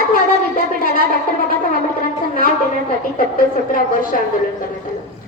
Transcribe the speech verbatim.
विद्यापीठाला डॉक्टर बाबासाहेब आंबेडकरांचं नाव देण्यासाठी तब्बल सतरा वर्ष आंदोलन करण्यात आलं.